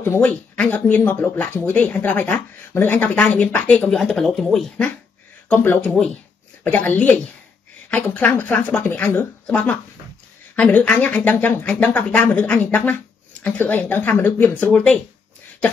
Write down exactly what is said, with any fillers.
cho mui anh ở miên mà bật lục lại cho mui thế anh ta phải ta mà nếu anh ta phải ta nhà miên bạc thế công việc anh ta bật lục cho mui nè công bật lục cho mui và chẳng là liề hay công khang mà khang sẽ bật cho mình anh nữa sẽ bật mà hay mà nước anh nhá anh đăng chăng anh đăng ta phải ta mà nước anh đăng nè anh thử anh đăng tham mà nước viêm sôi tê